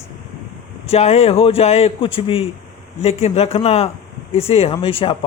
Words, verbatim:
चाहे हो जाए कुछ भी, लेकिन रखना इसे हमेशा पास।